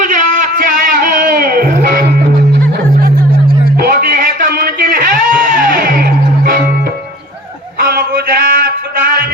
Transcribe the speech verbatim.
से आया हूँ, मोदी है तो मुमकिन है हम गुजरात सुधार